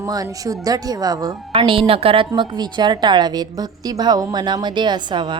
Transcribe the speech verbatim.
मन शुद्ध ठेवावं आणि नकारात्मक विचार टाळावेत. भक्तिभाव मनामध्ये असावा.